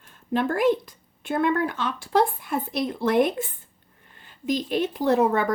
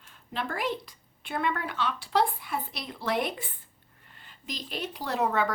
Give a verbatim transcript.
Number eight. Do you remember an octopus has eight legs? The eighth little rubber